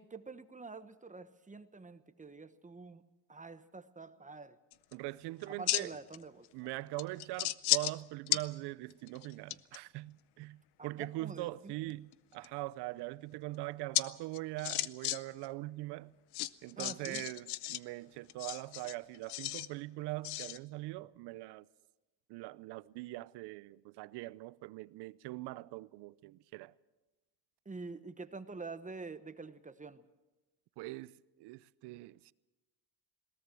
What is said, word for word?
¿Qué película has visto recientemente que digas tú, ah, esta está padre? Recientemente la de me acabo de echar todas las películas de Destino Final. Porque justo, sí, ajá, o sea, ya ves que te contaba que al rato voy a, voy a ir a ver la última. Entonces ah, ¿sí? me eché todas las sagas y las cinco películas que habían salido me las, la, las vi hace, pues ayer, ¿no? Pues me, me eché un maratón, como quien dijera. ¿Y, y qué tanto le das de, de calificación? Pues, este,